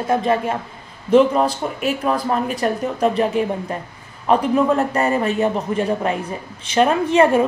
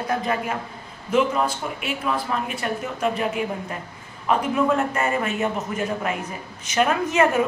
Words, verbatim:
तब जाके आप दो क्रॉस को एक क्रॉस मान के चलते हो, तब जाके ये बनता है। और तुम लोगों को लगता है अरे भैया बहुत ज़्यादा प्राइस है, शर्म किया करो।